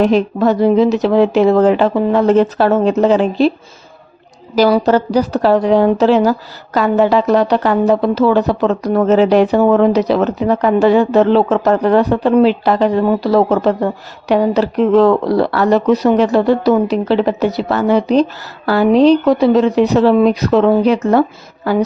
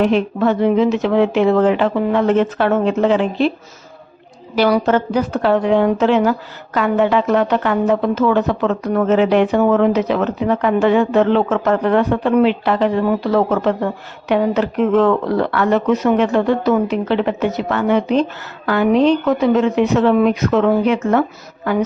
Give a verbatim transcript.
हे भाजून घेऊन त्याच्यामध्ये तेल वगैरे टाकून ना लगेच काढून घेतलं, कारण की ते मग परत जास्त काढ. त्यानंतर आहे ना कांदा टाकला होता. कांदा पण थोडासा परतून वगैरे द्यायचा आणि वरून त्याच्यावरती ना कांदा जास्त जर लवकर परतायचा असं तर मीठ टाकायचं, मग तो लवकर परतो. त्यानंतर की आलं कुसून घेतलं होतं, दोन तीन कढीपत्त्याची पानं होती आणि कोथिंबीर, ते सगळं मिक्स करून घेतलं आणि